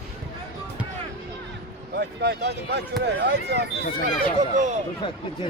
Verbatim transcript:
Haydi haydi haydi kaç şuraya. Haydi.